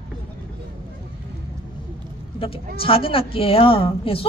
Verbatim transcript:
이렇게 작은 악기예요.